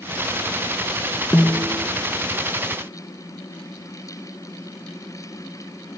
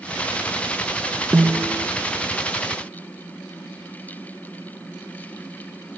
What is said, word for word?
(no speech)